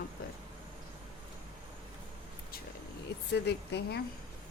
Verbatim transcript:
पर। चलिए इससे देखते हैं